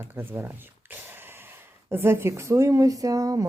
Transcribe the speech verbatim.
Так, розворачуємо. Зафіксуємося.